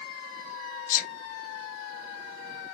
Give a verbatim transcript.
(no speech)